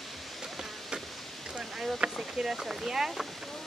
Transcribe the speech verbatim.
con algo que se quiera solear.